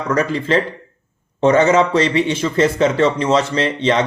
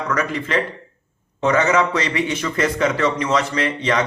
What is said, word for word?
Product leaflet. और अगर आप कोई भी इशू फेस करते हो अपनी वॉच में या